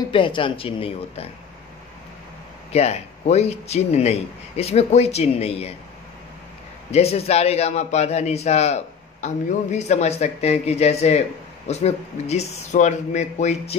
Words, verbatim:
पहचान चिन्ह नहीं होता है। क्या है? कोई चिन्ह नहीं, इसमें कोई चिन्ह नहीं है। जैसे सारे गामा पाधा निशा, हम यूँ भी समझ सकते हैं कि जैसे उसमें जिस स्वर में कोई